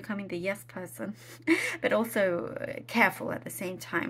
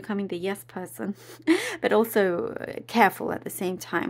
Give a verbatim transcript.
becoming the yes person, but also careful at the same time.